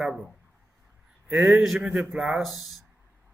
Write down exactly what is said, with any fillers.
Tá bom. Et je me déplace